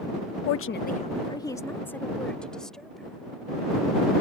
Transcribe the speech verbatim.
Fortunately, however, he has not said a word to disturb her.